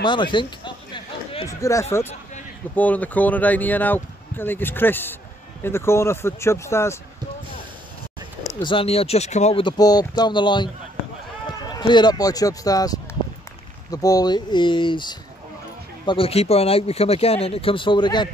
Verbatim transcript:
Man, I think. It's a good effort. The ball in the corner down here now. I think it's Chris in the corner for Chubstars. Lasagna just come up with the ball down the line. Cleared up by Chubstars. The ball is back with the keeper, and out we come again, and it comes forward again.